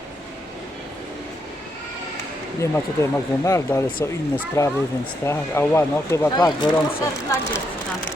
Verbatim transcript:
Nie ma tutaj McDonalda, ale są inne sprawy, więc tak. A no chyba tak, gorąco.